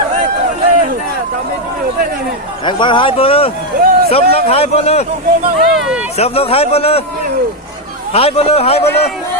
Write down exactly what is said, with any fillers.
एक बार हाय बोलो, सब लोग हाय बोलो, सब लोग हाय बोलो, हाय बोलो, हाय बोलो।